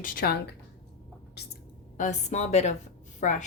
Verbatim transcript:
chunk, just a small bit of fresh